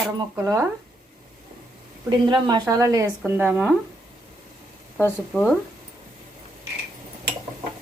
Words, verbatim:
ఎర్ర ముక్కలు. ఇప్పుడు ఇందులో మసాలాలు వేసుకుందాము. పసుపు,